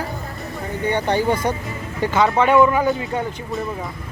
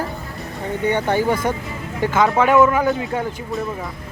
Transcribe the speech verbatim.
आणि ते या ताई बसत ते खारपाड्यावरून आलेत विकायला चिपुडे बघा.